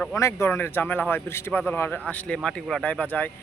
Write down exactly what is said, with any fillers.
অনেক ধরনের ঝামেলা হয়, বৃষ্টি বাদল আসলে মাটিগুলো ডাইবা যায়,